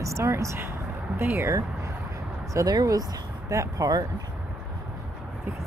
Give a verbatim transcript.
It starts there. So there was that part.